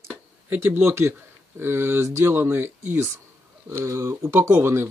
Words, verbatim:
Эти блоки э, сделаны из, э, упакованы